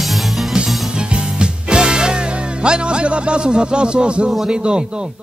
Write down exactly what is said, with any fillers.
Hay nomás que dar aplausos, aplausos, es bonito.